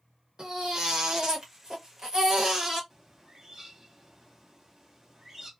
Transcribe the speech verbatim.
(no speech)